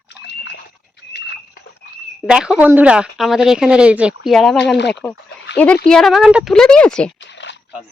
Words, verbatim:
দেখো বন্ধুরা, আমাদের এখানের এই যে পেয়ারা বাগান দেখো, এদের পেয়ারা বাগানটা তুলে দিয়েছে।